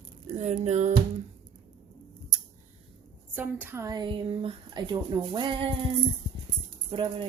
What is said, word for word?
then um, sometime, I don't know when, but I'm gonna